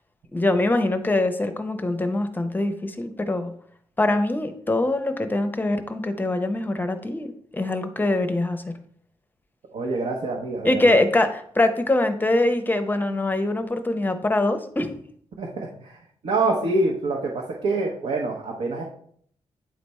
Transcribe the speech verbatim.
Yo me imagino que debe ser como que un tema bastante difícil, pero para mí todo lo que tenga que ver con que te vaya a mejorar a ti es algo que deberías hacer. Oye, gracias, amiga, de Y que verdad. ca- prácticamente, y que bueno, no hay una oportunidad para dos. No, sí, lo que pasa es que, bueno, apenas